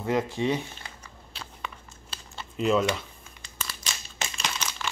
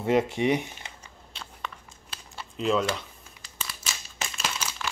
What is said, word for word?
Vamos ver aqui. E olha.